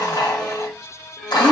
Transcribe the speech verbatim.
(no speech)